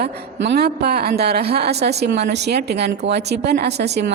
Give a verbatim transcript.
mengapa antara hak asasi manusia dengan kewajiban asasi